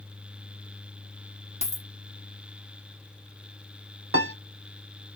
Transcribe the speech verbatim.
(no speech)